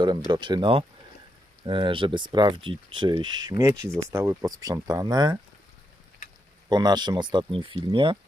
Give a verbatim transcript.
Broczyno, żeby sprawdzić, czy śmieci zostały posprzątane po naszym ostatnim filmie.